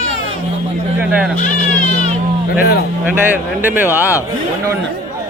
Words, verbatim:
ரெண்டாயிரம் ரெண்டாயிரம் ரெண்டுமேவா? ஒன்று ஒன்று